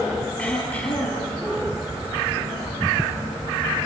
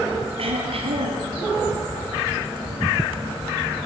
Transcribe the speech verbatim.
(no speech)